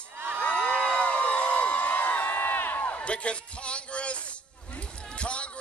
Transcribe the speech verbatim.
Because Congress